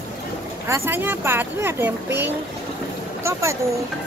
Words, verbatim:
Rasanya apa? Itu ada yang pink. Itu apa itu?